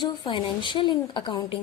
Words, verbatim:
जो financial accounting